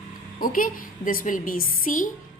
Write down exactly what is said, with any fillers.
Okay, this will be C